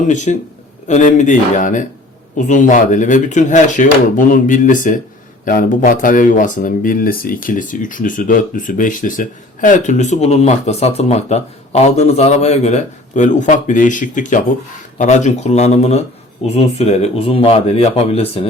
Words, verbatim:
Onun için önemli değil yani. Uzun vadeli ve bütün her şey olur. Bunun billisi, yani bu batarya yuvasının billisi, ikilisi, üçlüsü, dörtlüsü, beşlisi her türlüsü bulunmakta, satılmakta. Aldığınız arabaya göre böyle ufak bir değişiklik yapıp aracın kullanımını uzun süreli, uzun vadeli yapabilirsiniz.